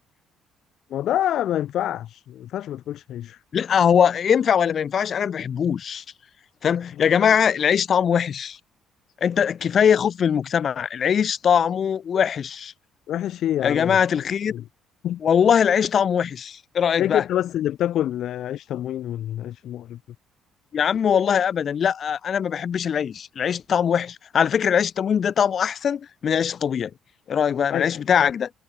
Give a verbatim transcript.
ما ده ما ينفعش، ما ينفعش ما تاكلش عيش. لا هو ينفع ولا ما ينفعش، انا ما بحبوش. فاهم يا جماعه، العيش طعمه وحش. انت كفايه خوف في المجتمع، العيش طعمه وحش. وحش ايه يا يا عم؟ جماعه الخير، والله العيش طعمه وحش، ايه رايك ليك انت بقى؟ بس اللي بتاكل عيش تموين والعيش المقرف ده. يا عم والله ابدا، لا انا ما بحبش العيش، العيش طعمه وحش على فكره. العيش التموين ده طعمه احسن من العيش الطبيعي. ايه رايك بقى من العيش أي- بتاعك ده؟